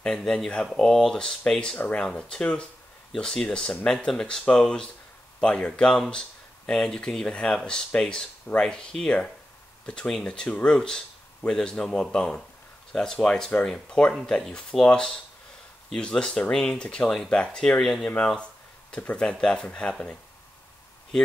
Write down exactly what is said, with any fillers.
and then you have all the space around the tooth. You'll see the cementum exposed by your gums, and you can even have a space right here between the two roots where there's no more bone. So that's why it's very important that you floss. Use Listerine to kill any bacteria in your mouth to prevent that from happening.